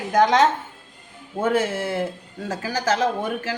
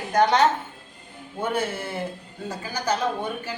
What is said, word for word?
இதால் ஒரு இந்த கிண்ணத்தால் ஒரு கிண்ண